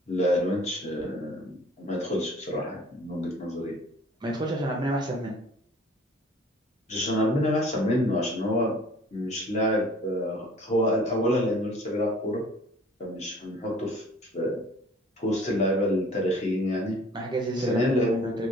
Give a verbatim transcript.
لا الماتش آه، ما يدخلش بصراحة من وجهة نظري. ما يدخلش عشان عبد المنعم احسن منه. مش عشان عبد المنعم أحسن منه، عشان هو مش لاعب آه، هو أولا لأنه لسه بيلعب كورة، فمش هنحطه في في في وسط اللعيبة التاريخيين يعني. مع حاجه زي ثانيا سيراميكا لأن